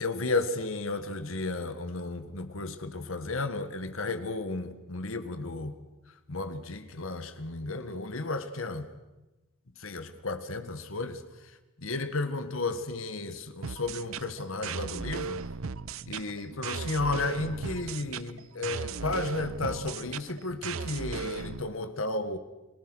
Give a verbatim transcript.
Eu vi assim outro dia no, no curso que eu estou fazendo, ele carregou um, um livro do Moby Dick lá, acho que não me engano. O livro acho que tinha, não sei, acho que quatrocentas folhas. E ele perguntou assim so- sobre um personagem lá do livro e falou assim, olha, em que eh, página está sobre isso e por que que ele tomou tal